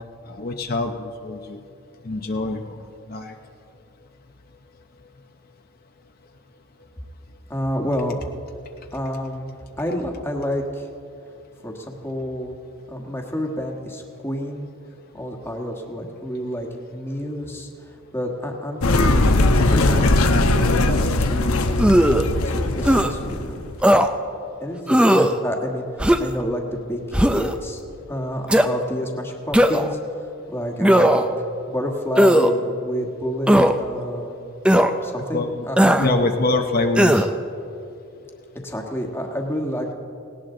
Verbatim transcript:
Uh, which albums would you enjoy or like? Uh, well, um, I, li- I like, for example, um, my favorite band is Queen. Al- I also like really like Muse, but I, I'm anything. Uh, I mean, I know like the big hits uh, of the Smashing Pumpkins, like uh, Butterfly with Bullet, uh, something. Uh, You know, with Butterfly, we exactly. I, I really like